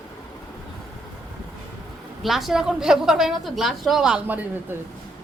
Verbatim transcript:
গ্লাসের এখন ব্যবহার হয় না তো, গ্লাস সব আলমারির ভেতরে।